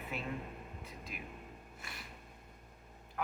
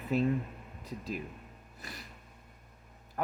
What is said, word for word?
thing to do.